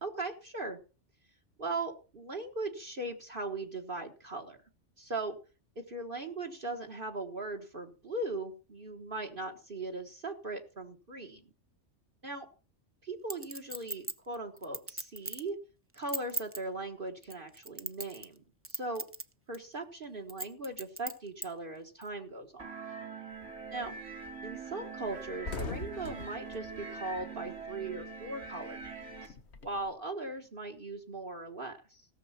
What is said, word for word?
Okay, sure. Well, language shapes how we divide color. So, if your language doesn't have a word for blue, you might not see it as separate from green. Now, people usually, quote unquote, see colors that their language can actually name. So, perception and language affect each other as time goes on. Now, in some cultures, a rainbow might just be called by three or four color names, while others might use more or less.